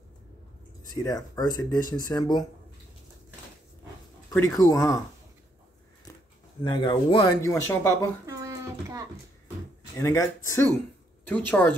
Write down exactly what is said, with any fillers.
See that first edition symbol? Pretty cool, huh? Now I got one. You want to show them, Papa? I got. And I got two. Two chargers.